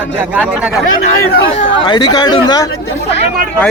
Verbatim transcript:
ID card ఉందా?